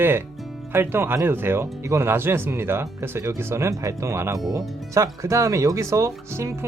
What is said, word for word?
발동 안 해도 돼요. 이거는 나중에 씁니다. 그래서 여기서는 발동 안 하고, 자 그 다음에 여기서 신품